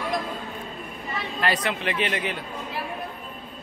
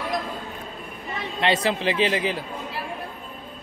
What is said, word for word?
नाही संपलं गेलं गेलं